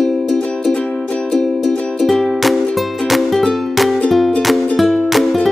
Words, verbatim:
(no speech)